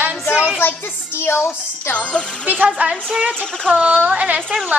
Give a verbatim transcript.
I'm girls like to steal stuff. Because I'm stereotypical and I say love.